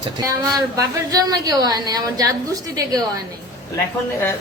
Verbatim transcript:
আমার বাপের জন্মে কেউ হয় নাই, আমার জাত গোষ্ঠীতে কেউ হয় নাই। এখন